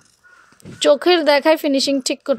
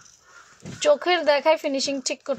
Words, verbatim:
চোখের দেখায় ফিনিশিং ঠিক করতে